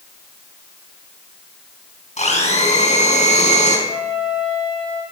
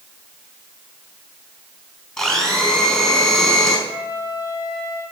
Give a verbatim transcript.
(no speech)